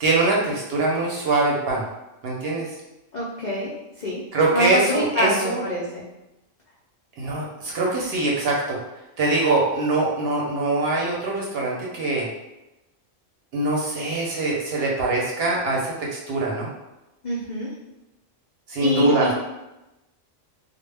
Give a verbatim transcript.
tiene una textura muy suave el pan, ¿me entiendes? Okey, sí. Creo que Algo eso eso me parece. no, creo que sí, exacto. Te digo, no no no hay otro restaurante que, no sé, se se le parezca a esa textura, ¿no? Ujú. Sin Y duda.